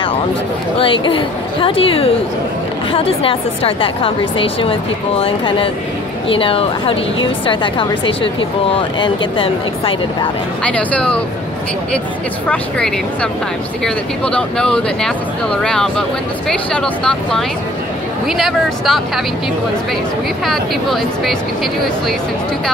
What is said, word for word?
Like, how do you, how does NASA start that conversation with people, and kind of, you know, how do you start that conversation with people and get them excited about it? I know, so it, it's, it's frustrating sometimes to hear that people don't know that NASA's still around, but when the space shuttle stopped flying, we never stopped having people in space. We've had people in space continuously since two thousand.